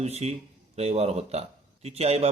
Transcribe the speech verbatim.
दिवशी रविवार होता. तिची आई